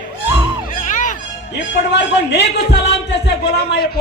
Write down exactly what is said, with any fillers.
ఇప్పటి వరకు నీకు సలాం చేసే గులాం